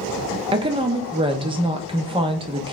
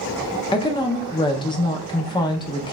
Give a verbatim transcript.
Economic rent is not confined to the